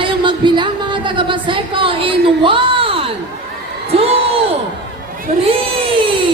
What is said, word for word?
Tayong magbilang mga taga-Baseco in one, two, three.